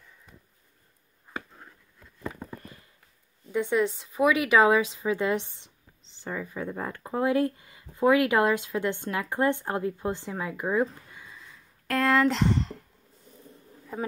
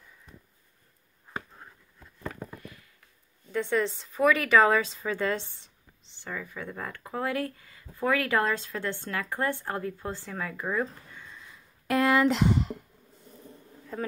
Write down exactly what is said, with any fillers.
This is forty dollars for this. Sorry for the bad quality. forty dollars for this necklace. I'll be posting my group. And I'm going